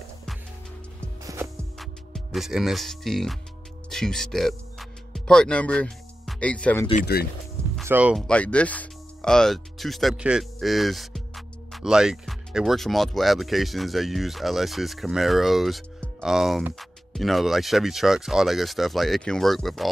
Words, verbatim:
this M S T two-step. Part number eight seven three three. So like this uh, two-step kit is like, it works for multiple applications. They use L S's, Camaros, um, you know, like Chevy trucks, all that good stuff. Like it can work with all